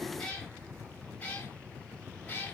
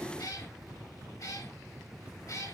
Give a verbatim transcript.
(no speech)